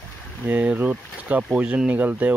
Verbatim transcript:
ये रोड का पोर्शन निकलते हैं।